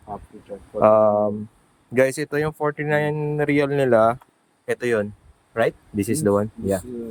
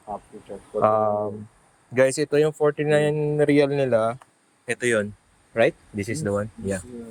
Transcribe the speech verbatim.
Um, guys, ito yung forty-nine real nila. Ito yun. Right? This is the one. Yeah.